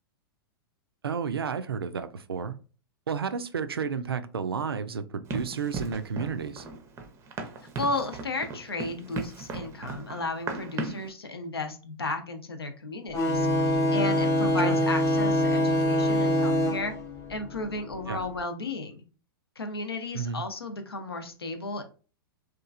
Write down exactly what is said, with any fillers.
Oh, yeah, I've heard of that before. Well, how does fair trade impact the lives of producers and their communities? Well, fair trade boosts income, allowing producers to invest back into their communities. And it provides access to education and healthcare, improving Yeah. overall well being. Communities hmm also become more stable